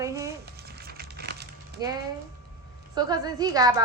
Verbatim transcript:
Yeah. So, cousins, he got about